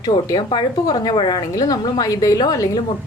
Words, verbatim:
Taught ചെയ്യാം. പഴുപ്പ് കുറഞ്ഞ പഴമാണെങ്കിൽ നമ്മൾ മൈദയിലോ അല്ലെങ്കിൽ മുട്ട